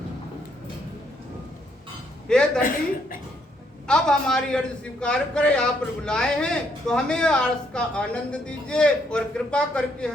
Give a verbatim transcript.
हे दंडी, अब हमारी अर्ज स्वीकार करें, आप बुलाए हैं तो हमें आरस का आनंद दीजिए और कृपा करके